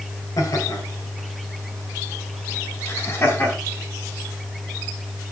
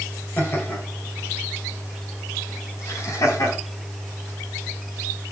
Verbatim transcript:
(no speech)